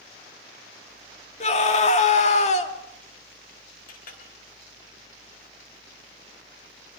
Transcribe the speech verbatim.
(no speech)